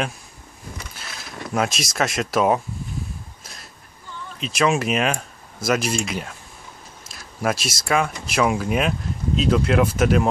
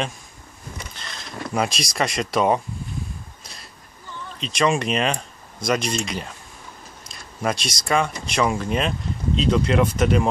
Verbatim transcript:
naciska się to i ciągnie za dźwignię. Naciska, ciągnie i dopiero wtedy